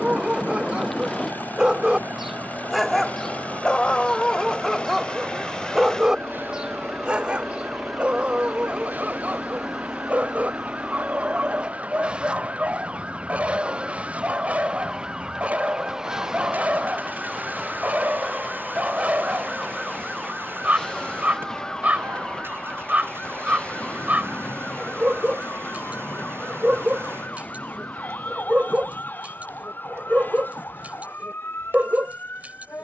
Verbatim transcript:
(no speech)